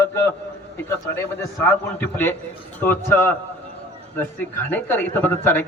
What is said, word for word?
एका चढाईमध्ये सहा गुण टिपले. तोच रस्सी घाणेकर इथं चढाई